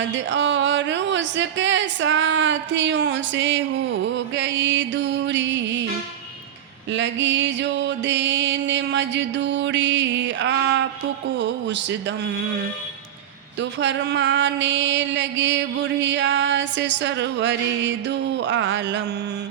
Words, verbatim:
और उसके साथियों से हो गई दूरी, लगी जो देने मजदूरी आपको उस दम, तो फरमाने लगे बुढ़िया से सरवरे दो आलम।